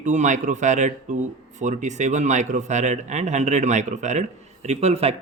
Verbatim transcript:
two microfarad to forty-seven microfarad and one hundred microfarad. Ripple factor